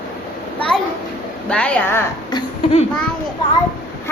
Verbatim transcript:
Bye. Bye à. Bye. Bye.